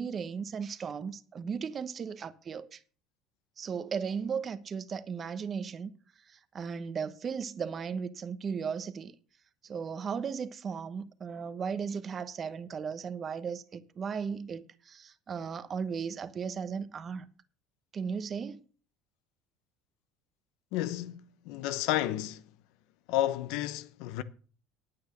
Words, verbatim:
rains and storms, beauty can still appear. So, a rainbow captures the imagination and uh, fills the mind with some curiosity. So, how does it form? Uh, why does it have seven colors, and why does it why it uh, always appears as an arc? Can you say? Yes, the science of this